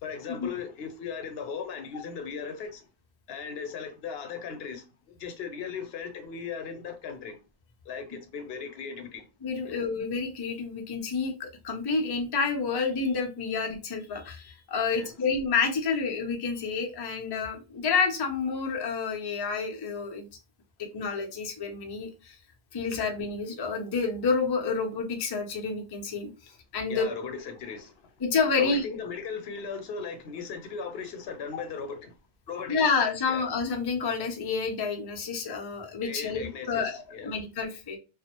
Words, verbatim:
For example, if we are in the home and using the V R F X and select the other countries, just really felt we are in that country. Like it's been very creativity. Very, uh, very creative. We can see c- complete entire world in the V R itself. Uh, uh, it's Yes. very magical, we we can say, and uh, there are some more uh, A I uh, it's technologies where many fields are being used. Uh, the the robo- robotic surgery we can see, and the, Yeah, robotic surgeries. it's a Now I very, think the medical field also like knee surgery operations are done by the robotic robotics. yeah, some Yeah, uh, something called as A I diagnosis, uh, which A I help uh, diagnosis. Yeah. medical field.